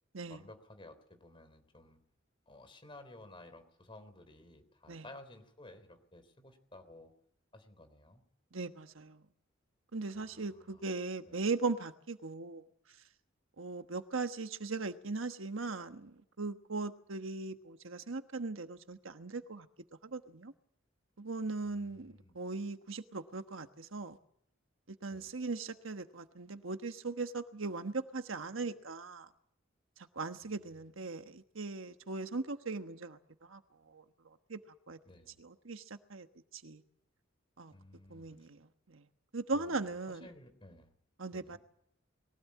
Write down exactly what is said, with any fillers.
네. 완벽하게 어떻게 보면은 좀 어 시나리오나 이런 구성들이 다 네. 짜여진 후에 이렇게 쓰고 싶다고 하신 거네요. 네 맞아요. 근데 사실 아 그게 네. 매번 바뀌고 어 몇 가지 주제가 있긴 하지만 그것들이 뭐 제가 생각하는 대로 절대 안 될 것 같기도 하거든요. 그거는 음. 거의 구십 퍼센트 그럴 것 같아서 일단 네. 쓰기는 시작해야 될 것 같은데 머릿속에서 그게 완벽하지 않으니까 자꾸 안 쓰게 되는데 이게 저의 성격적인 문제 같기도 하고 이걸 어떻게 바꿔야 네. 될지 어떻게 시작해야 될지 어 그게 음. 고민이에요. 네. 그리고 또 어 하나는 사실 네. 아 네 말 네네.